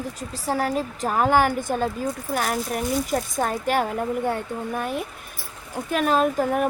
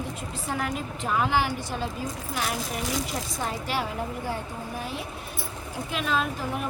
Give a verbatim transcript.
చూపిస్తానండి. చాలా అంటే చాలా బ్యూటిఫుల్ అండ్ ట్రెండింగ్ షర్ట్స్ అయితే అవైలబుల్గా అయితే ఉన్నాయి. ఓకే నా వాళ్ళు తొందరగా